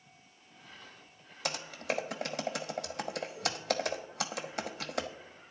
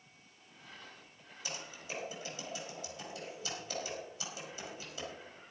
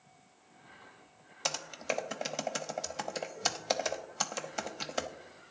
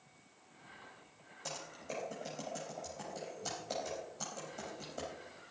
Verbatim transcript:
(no speech)